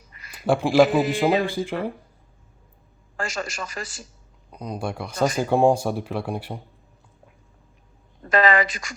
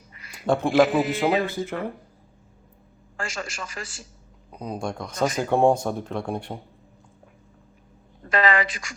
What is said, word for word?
L'apnée du sommeil Et aussi, tu vois? ouais, j'en j'en fais aussi. Hmm, D'accord. J'en Ça, c'est fais. comment, ça, depuis la connexion? Bah, du coup,